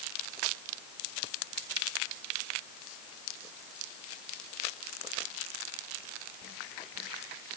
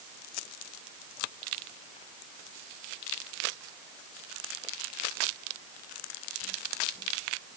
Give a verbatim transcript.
(no speech)